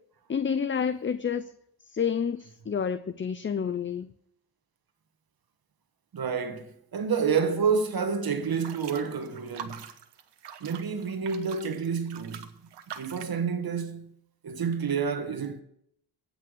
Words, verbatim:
In daily life, it just sinks your reputation only. Right. And the Air Force has a checklist to avoid confusion. Maybe we need the checklist too. Before sending test, is it clear? Is it